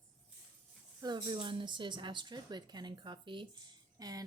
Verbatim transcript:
Hello everyone, this is Astrid with Canon Coffee, and